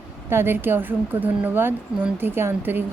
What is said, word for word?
তাদেরকে অসংখ্য ধন্যবাদ, মন থেকে আন্তরিক